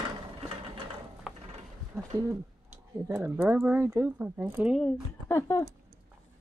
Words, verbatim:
I see. Is that a Burberry dupe? I think it is.